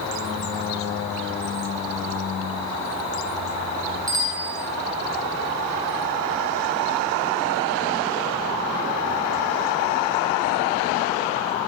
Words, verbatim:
(no speech)